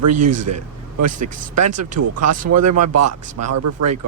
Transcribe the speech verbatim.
Never used it. Most expensive tool. Costs more than my box. My Harbor Freight card.